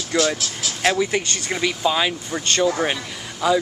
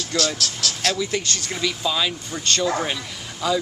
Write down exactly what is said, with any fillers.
good, and we think she's going to be fine for children. Uh,